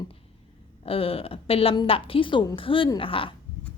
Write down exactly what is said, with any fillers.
เอ่อเป็นลำดับที่สูงขึ้นนะคะ